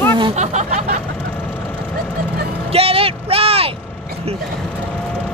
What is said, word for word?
Get it right!